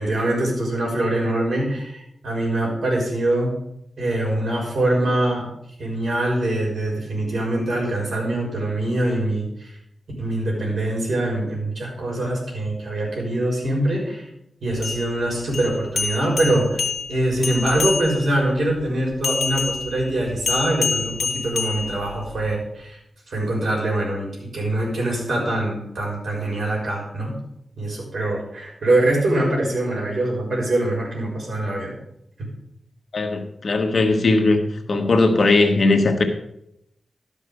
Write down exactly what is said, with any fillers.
Efectivamente, esto es una flor enorme. A mí me ha parecido eh, una forma genial de, de definitivamente alcanzar mi autonomía y mi, y mi independencia en, en muchas cosas que, que había querido siempre. Y eso ha sido una súper oportunidad, pero eh, sin embargo, pues, o sea, no quiero tener toda una postura idealizada y de pronto un poquito como mi trabajo fue, fue encontrarle, bueno, y, y que no, que no está tan, tan, tan genial acá, ¿no? Y eso, pero, pero el resto me ha parecido maravilloso, me ha parecido lo mejor que me ha pasado en la vida. Claro, claro, claro que sí, Luis, concuerdo por ahí en ese aspecto.